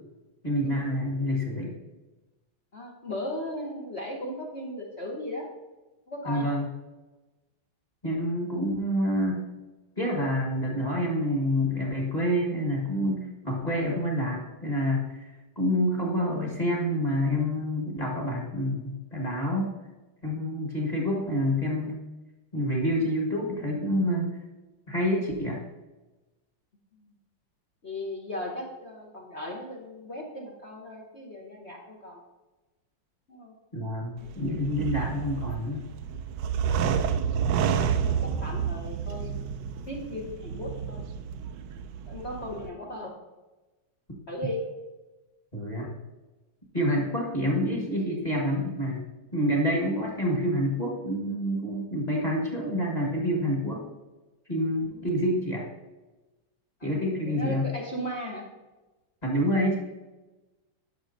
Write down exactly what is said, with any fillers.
Thì miền Nam là lịch sử đấy. À, bữa lễ cũng có phim lịch sử gì đó, không có À, coi. vâng, em cũng uh, tiếc là đợt đó em em về quê nên là cũng ở quê ở không có rạp nên là cũng không có hội xem, nhưng mà em đọc các bản bài báo, em trên Facebook, ờ, xem review trên YouTube thấy cũng ờ, hay ấy chị ạ. Thì giờ chắc ờ, còn đợi nó lên web để mà coi thôi, chứ giờ ra rạp đâu còn, đúng không? Là những liên lạc không còn nữa. Chắc tạm thời coi tiếp phim Hàn Quốc thôi. Em có coi Hàn Quốc không? Thử đi. Rồi á, phim Hàn Quốc thì em ít ít khi xem lắm, mà gần đây cũng có xem một phim Hàn Quốc cũng mấy tháng trước ra là cái phim Hàn Quốc, phim kinh dị chị ạ. Chị có thích phim kinh dị Nó không? cái Asuma hả? À đúng rồi đấy chị.